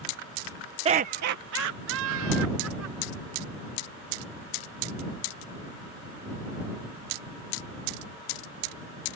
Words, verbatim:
(no speech)